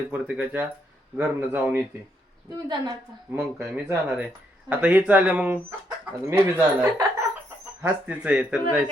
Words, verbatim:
प्रत्येकाच्या घरनं जाऊन येते. तुम्ही जाणार का? मग काय मी जाणार आहे आता. हे चालले मग मी बी जाणार. हसतीच आहे तर जायचं.